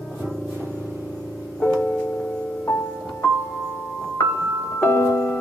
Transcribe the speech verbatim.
(no speech)